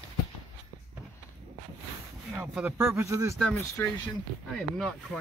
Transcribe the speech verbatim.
Now, for the purpose of this demonstration, I am not quite